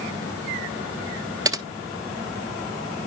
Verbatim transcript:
(no speech)